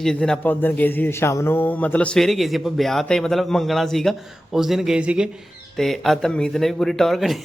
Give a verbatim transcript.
ਜਿਸ ਦਿਨ ਆਪਾਂ ਉਸ ਦਿਨ ਗਏ ਸੀ ਸ਼ਾਮ ਨੂੰ, ਮਤਲਬ ਸਵੇਰੇ ਗਏ ਸੀ ਆਪਾਂ ਵਿਆਹ 'ਤੇ, ਮਤਲਬ ਮੰਗਣਾ ਸੀਗਾ ਉਸ ਦਿਨ ਗਏ ਸੀਗੇ। ਅਤੇ ਅੱਜ ਤਾਂ ਮੀਤ ਨੇ ਵੀ ਪੂਰੀ ਟੌਰ ਕੱਢੀ।